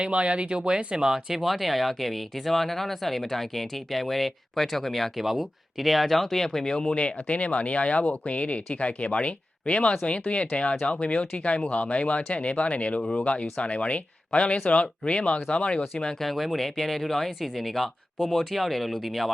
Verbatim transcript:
အိမ်မာရာသီကျိုးပွဲစင်မှာခြေဖွားတင်ရရခဲ့ပြီးဒီဇင်ဘာ၂၀၂၄မတိုင်ခင်အထိပြိုင်ပွဲတွေပွဲထွက်ခွင့်မရခဲ့ပါဘူးဒီတင်ရအကြောင်းသူရဲ့ဖွံ့ဖြိုးမှုနဲ့အသင်းထဲမှာနေရာရဖို့အခွင့်အရေးတွေထိခိုက်ခဲ့ပါတယ်ရီယယ်မှာဆိုရင်သူရဲ့တင်ရအကြောင်းဖွံ့ဖြိုးထိခိုက်မှုဟာမိုင်မာထက်နေပါနိုင်တယ်လို့ရိုကယူဆနိုင်ပါတယ်ဘာကြောင့်လဲဆိုတော့ရီယယ်မှာကစားသမားတွေကိုစီမံခန့်ခွဲမှုနဲ့ပြန်လည်ထူထောင်ရေးအစီအစဉ်တွေကပုံမထိရောက်တယ်လို့လူသိများ